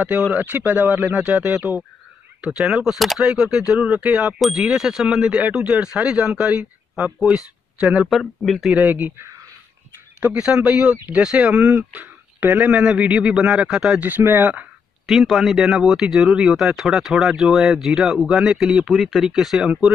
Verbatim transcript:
चाहते हैं और अच्छी पैदावार लेना चाहते हैं तो तो चैनल को सब्सक्राइब करके ज़रूर रखें। आपको जीरे से संबंधित ए टू जेड सारी जानकारी आपको इस चैनल पर मिलती रहेगी। तो किसान भाइयों, जैसे हम पहले मैंने वीडियो भी बना रखा था जिसमें तीन पानी देना बहुत ही ज़रूरी होता है। थोड़ा थोड़ा जो है जीरा उगाने के लिए पूरी तरीके से अंकुर